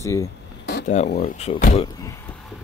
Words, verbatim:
See if that works real quick.